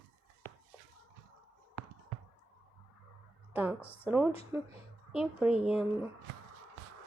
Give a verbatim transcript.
Так, зручно і приємно.